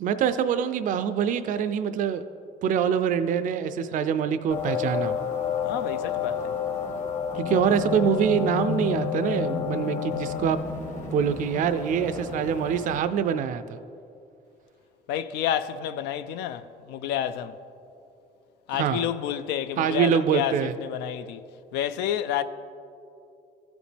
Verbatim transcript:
मैं तो ऐसा बोलूँगी बाहुबली के कारण ही मतलब पूरे ऑल ओवर इंडिया ने एस एस राजामौली को पहचाना। हाँ भाई सच बात है। क्योंकि और ऐसा कोई मूवी नाम नहीं आता ना मन में कि जिसको आप बोलो कि यार ये एस एस राजामौली साहब ने बनाया था। भाई किया आसिफ ने बनाई थी ना मुगले आजम, आज हाँ, भी लोग बोलते हैं कि आज भी लोग बोलते हैं ने बनाई थी। वैसे राज